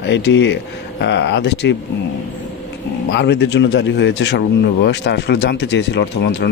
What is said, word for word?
এটি আদেশটি আর্মিদের জন্য জারি হয়েছে সর্বনিম্ন বয়স, তারা আসলে জানতে চেয়েছিল অর্থ মন্ত্রণালয়।